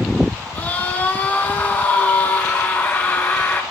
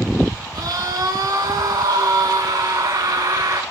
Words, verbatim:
(no speech)